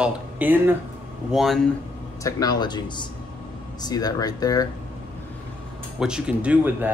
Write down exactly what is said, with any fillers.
called In One Technologies. See that right there? What you can do with that